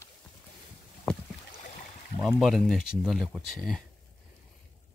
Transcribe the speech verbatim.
만발했네 진달래꽃이.